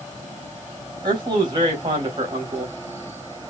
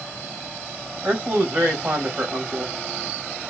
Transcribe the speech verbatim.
Ursula was very fond of her uncle.